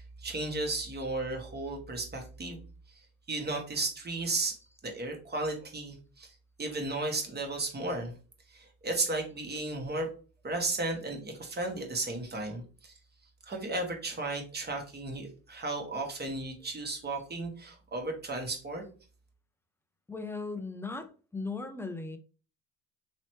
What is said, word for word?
changes your whole perspective. You notice trees, the air quality, even noise levels more. It's like being more present and eco-friendly at the same time. Have you ever tried tracking you- how often you choose walking over transport? Well, not normally.